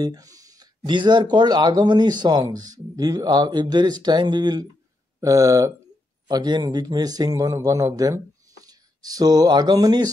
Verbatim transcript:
These are called Agamani songs. We, uh, if there is time, we will, uh, again, we may sing one, one of them. So, Agamani